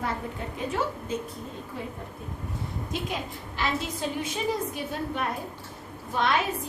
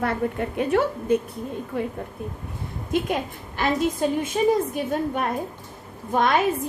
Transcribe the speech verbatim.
Evaluate करके जो देखी है, इक्वेट करके, ठीक है। And the solution is given by y is